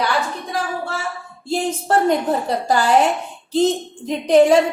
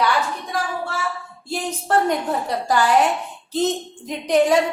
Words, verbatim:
ब्याज कितना होगा ये इस पर निर्भर करता है कि रिटेलर